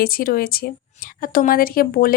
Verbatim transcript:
বেশি রয়েছে। আর তোমাদেরকে বলে